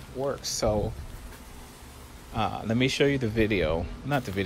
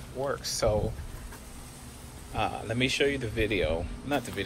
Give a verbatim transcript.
works. So uh, let me show you the video. Not the video.